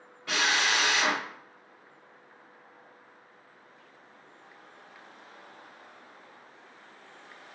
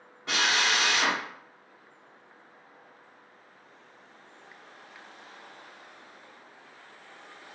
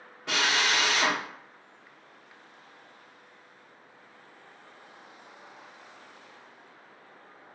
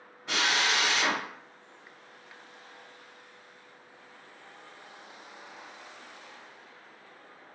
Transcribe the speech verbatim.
(no speech)